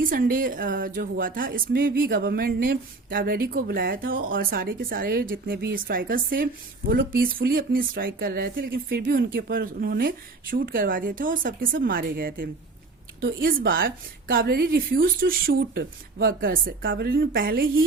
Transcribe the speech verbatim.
Sunday जो हुआ था इसमें भी गवर्नमेंट ने कैब रैली को बुलाया था और सारे के सारे जितने भी स्ट्राइकर्स थे वो लोग पीसफुली अपनी स्ट्राइक कर रहे थे, लेकिन फिर भी उनके ऊपर उन्होंने शूट करवा दिया था और सबके सब मारे गए थे। तो इस बार cab rally refuse to shoot workers. Cab rally ने पहले ही